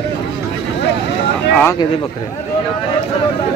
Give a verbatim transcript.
आ के बकरे